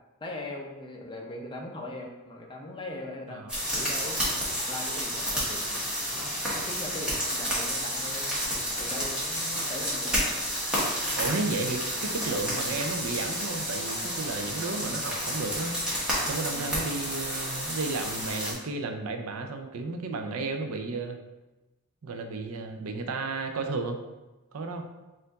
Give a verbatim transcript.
lấy em là người ta muốn hỏi em mà người ta muốn lấy em người ta là cái gì chính là cái ủa nếu vậy thì cái chất lượng mà em nó bị giảm đúng không? Tại vì là những đứa mà nó học không được không có đâm ra nó đi đi làm này làm kia làm bậy bạ xong kiểu mấy cái bằng ai eo nó bị gọi là bị bị người ta coi thường không? Có đó không?